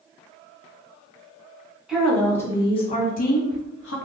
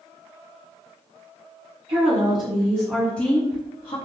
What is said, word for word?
Parallel to these are deep,